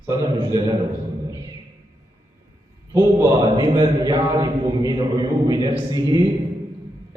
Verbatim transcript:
Sana müjdeler olsun der. Tuğba limen ya'rifu min uyubi nefsihi